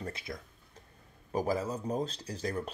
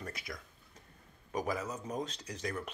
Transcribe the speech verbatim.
mixture. But what I love most is they replace